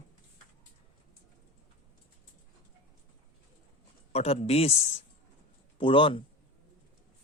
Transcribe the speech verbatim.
অর্থাৎ বিশ পূরণ